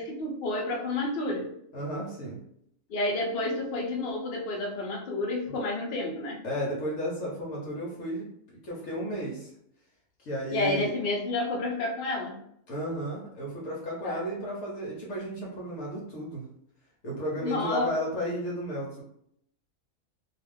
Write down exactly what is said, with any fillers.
que tu foi pra formatura. Aham, sim. E aí depois tu foi de novo depois da formatura e ficou mais um tempo, né? É, depois dessa formatura eu fui, que eu fiquei um mês. Que E aí nesse aí, mês tu já foi pra ficar com ela. aham, eu fui pra ficar com ela Tá. e pra fazer. Tipo, a gente tinha programado tudo. Eu programei de levar ela Nossa, pra Ilha do Mel.